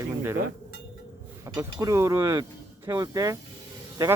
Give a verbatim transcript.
이 문제를. 또 스크류를 채울 때 제가